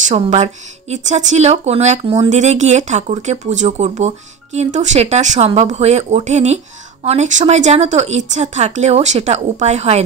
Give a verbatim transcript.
সোমবার ইচ্ছা ছিল কোনো এক মন্দিরে গিয়ে ঠাকুরকে পুজো করব, কিন্তু সেটা সম্ভব হয়ে ওঠেনি। অনেক সময় জানো তো ইচ্ছা থাকলেও সেটা উপায় হয়